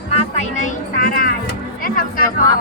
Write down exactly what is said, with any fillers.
มาใส่ในสาหร่ายและทำการห่อ